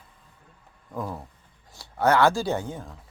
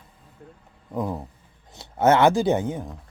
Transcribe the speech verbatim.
어. 아, 아들이 아니야.